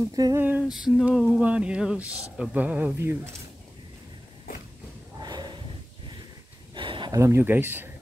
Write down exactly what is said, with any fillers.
There's no one else above you. Alam nyo guys,